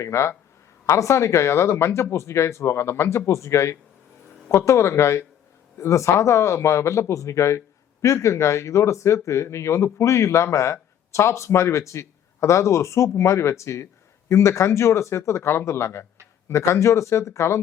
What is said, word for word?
பார்த்தீங்கன்னா அரசாணிக்காய், அதாவது மஞ்சள் பூசணிக்காய்ன்னு சொல்லுவாங்க. அந்த மஞ்சள் பூசணிக்காய், கொத்தவரங்காய், இந்த சாதா வெள்ளை பூசணிக்காய், பீர்க்கங்காய் இதோட சேர்த்து நீங்கள் வந்து புளி இல்லாமல் சாப்ஸ் மாதிரி வச்சு, அதாவது ஒரு சூப்பு மாதிரி வச்சு இந்த கஞ்சியோட சேர்த்து அதை கலந்துடலாங்க. இந்த கஞ்சியோட சேர்த்து கலந்து